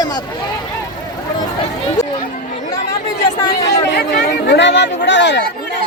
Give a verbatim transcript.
రుణమాఫీ చేస్తాను రుణమాఫీ కూడా